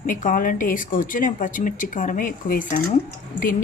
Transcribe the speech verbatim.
మీకు కావాలంటే వేసుకోవచ్చు. నేను పచ్చిమిర్చి కారమే ఎక్కువ వేసాను. దీన్ని